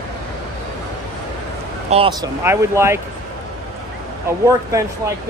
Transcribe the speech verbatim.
Awesome. I would like a workbench like this.